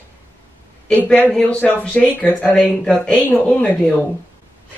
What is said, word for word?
Ik ben heel zelfverzekerd, alleen dat ene onderdeel.